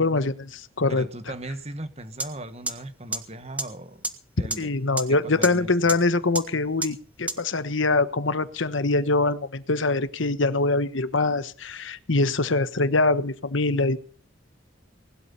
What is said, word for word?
informaciones Pero tú correctas. también sí lo has pensado alguna vez cuando has viajado. El, Sí, no, ¿qué yo, yo también he pasaría? pensado en eso como que, uy, ¿qué pasaría? ¿Cómo reaccionaría yo al momento de saber que ya no voy a vivir más y esto se va a estrellar, mi familia? Y